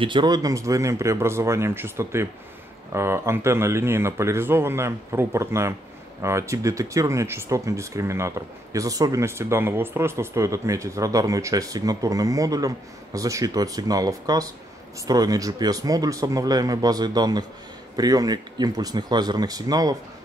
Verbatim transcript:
Гетероидным с двойным преобразованием частоты, антенна линейно-поляризованная, рупортная, тип детектирования частотный дискриминатор. Из особенностей данного устройства стоит отметить радарную часть с сигнатурным модулем, защиту от сигналов КАС, встроенный джи пи эс модуль с обновляемой базой данных, приемник импульсных лазерных сигналов,